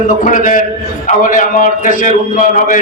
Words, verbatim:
লক্ষ্য দেন, তাহলে আমার দেশের উন্নয়ন হবে।